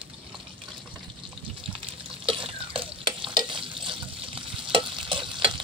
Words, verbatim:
(no speech)